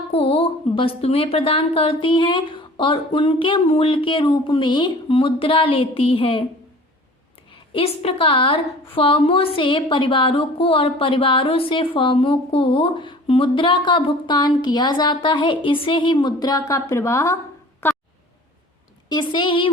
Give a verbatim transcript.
को वस्तुएं प्रदान करती हैं और उनके मूल्य के रूप में मुद्रा लेती है। इस प्रकार फर्मों से परिवारों को और परिवारों से फर्मों को मुद्रा का भुगतान किया जाता है। इसे ही मुद्रा का प्रवाह इसे ही